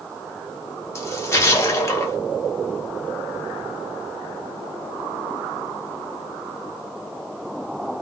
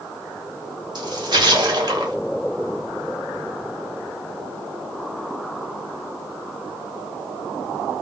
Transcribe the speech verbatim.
(no speech)